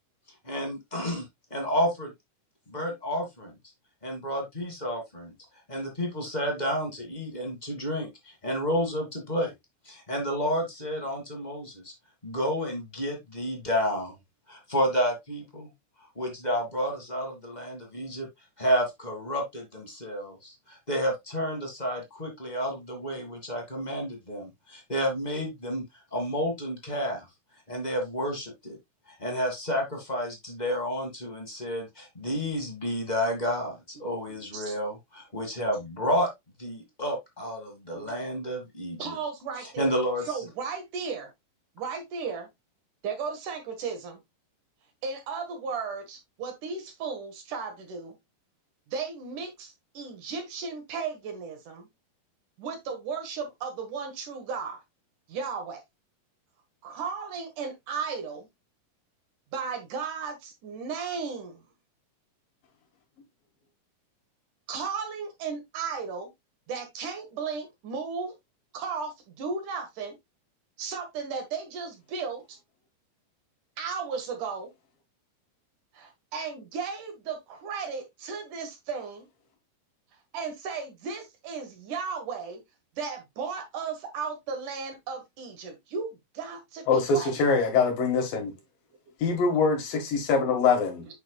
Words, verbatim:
and and offered burnt offerings and brought peace offerings. And the people sat down to eat and to drink and rose up to play. And the Lord said unto Moses, Go and get thee down, for thy people, which thou broughtest out of the land of Egypt, have corrupted themselves. They have turned aside quickly out of the way which I commanded them. They have made them a molten calf, and they have worshipped it, and have sacrificed thereunto, and said, These be thy gods, O Israel, which have brought thee up out of the land of Egypt. Pause right there. And the Lord so said, right there, right there, there go to syncretism. In other words, what these fools tried to do, they mixed Egyptian paganism with the worship of the one true God, Yahweh, calling an idol by God's name. Calling an idol that can't blink, move, cough, do nothing, something that they just built hours ago, and gave the credit to this thing and say, this is Yahweh that brought us out the land of Egypt. You got to be Oh, Sister right. Cherry, I got to bring this in. Hebrew word sixty-seven eleven